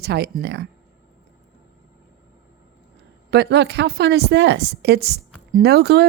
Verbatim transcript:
tighten there. But look, how fun is this? It's no glue.